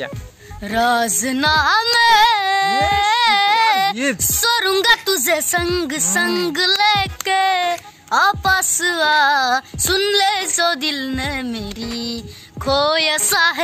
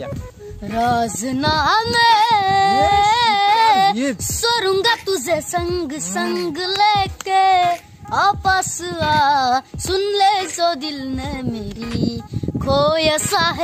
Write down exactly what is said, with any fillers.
राज़नामे सोरूंगा तुझे संग संग लेके आपस आ, सुन ले जो दिल ने मेरी खोया सा है।